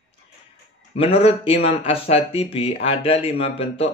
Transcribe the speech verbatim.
Menurut Imam Asy-Syatibi ada lima bentuk